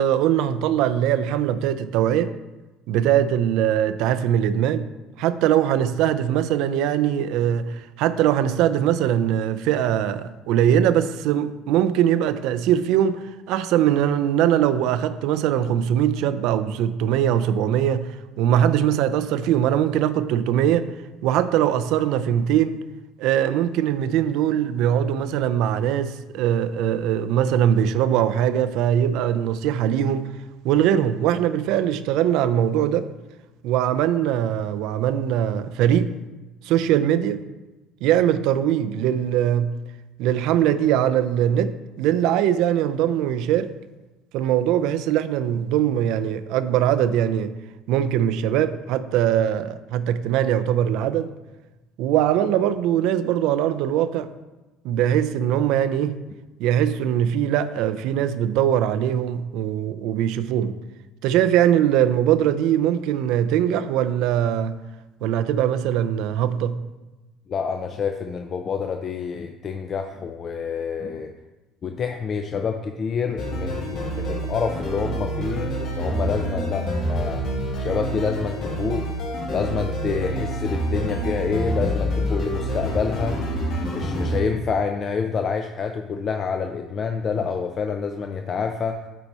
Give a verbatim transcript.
قلنا هنطلع اللي هي الحملة بتاعة التوعية بتاعة التعافي من الإدمان، حتى لو هنستهدف مثلا يعني آه، حتى لو هنستهدف مثلا فئة قليلة، بس ممكن يبقى التأثير فيهم أحسن من إن أنا لو أخدت مثلا خمسمية شاب أو ستمية أو سبعمية ومحدش مثلا هيتأثر فيهم. أنا ممكن آخد تلتمية، وحتى لو أثرنا في ميتين، آه، ممكن ال ميتين دول بيقعدوا مثلا مع ناس آه، آه، آه، مثلا بيشربوا او حاجه، فيبقى النصيحه ليهم ولغيرهم. واحنا بالفعل اشتغلنا على الموضوع ده، وعملنا وعملنا فريق سوشيال ميديا يعمل ترويج لل للحمله دي على النت، للي عايز يعني ينضم ويشارك في الموضوع، بحيث ان احنا نضم يعني اكبر عدد يعني ممكن من الشباب، حتى حتى اكتمال يعتبر العدد. وعملنا برضو ناس برضو على ارض الواقع، بحيث ان هم يعني ايه يحسوا ان في لا في ناس بتدور عليهم و- وبيشوفوهم. انت شايف يعني ال- المبادرة دي ممكن تنجح، ولا ولا هتبقى مثلا هابطة؟ لا، انا شايف ان المبادرة دي تنجح و... وتحمي شباب كتير من من القرف اللي هم فيه، ان هم لازم، لا ما- الشباب دي لازم تفوق، لازم تحس بالدنيا فيها ايه، لازم تفوق لمستقبلها. مش مش هينفع ان هيفضل عايش حياته كلها على الادمان ده، لا هو فعلا لازم يتعافى